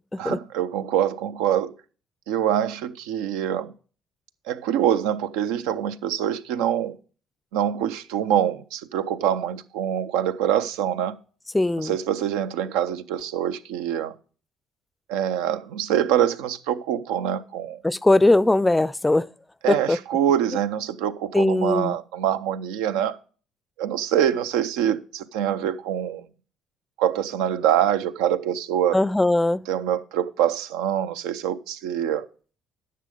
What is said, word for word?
Eu concordo, concordo. Eu acho que é curioso, né, porque existem algumas pessoas que não não costumam se preocupar muito com com a decoração, né. Não sei Sim. se você já entrou em casa de pessoas que, eh, não sei, parece que não se preocupam, né, com As cores não conversam. é, as cores, aí não se preocupam Sim. numa numa harmonia, né. Eu não sei, não sei se se tem a ver com com a personalidade ou cada pessoa Aham. tem uma preocupação, não sei se eu se